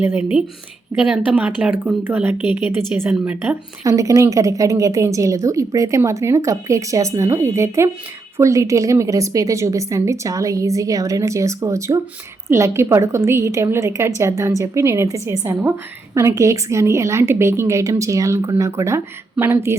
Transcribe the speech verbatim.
లేదండి. ఇంకా అదంతా మాట్లాడుకుంటూ అలా కేక్ అయితే చేశాను అనమాట. అందుకనే ఇంకా రికార్డింగ్ అయితే ఏం చేయలేదు. ఇప్పుడైతే మాత్రం నేను కప్ కేక్స్ చేస్తున్నాను. ఇదైతే ఫుల్ డీటెయిల్గా మీకు రెసిపీ అయితే చూపిస్తానండి. చాలా ఈజీగా ఎవరైనా చేసుకోవచ్చు. లక్కీ పడుకుంది, ఈ టైంలో రికార్డ్ చేద్దామని చెప్పి నేనైతే చేశాను. మనం కేక్స్ కానీ ఎలాంటి బేకింగ్ ఐటెం చేయాలనుకున్నా కూడా మనం